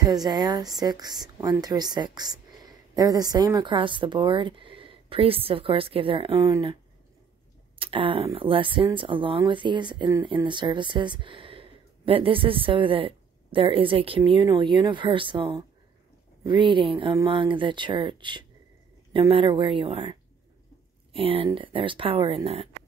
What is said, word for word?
Hosea six, one through six. They're the same across the board. Priests, of course, give their own um, lessons along with these in, in the services. But this is so that there is a communal, universal reading among the church, no matter where you are. And there's power in that.